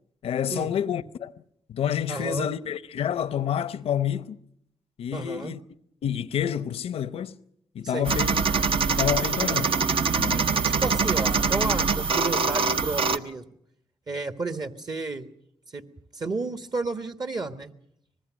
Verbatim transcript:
É, são Hum, legumes, né? Então a gente fez aham, ali berinjela, tomate, palmito e, aham, e, e queijo por cima depois. E tava sei. feito, e tava feito a janta. Tipo assim, ó, até uma, uma curiosidade própria mesmo. É, por exemplo, você, você, você não se tornou vegetariano, né?